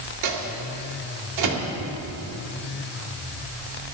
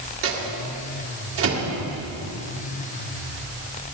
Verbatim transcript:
(no speech)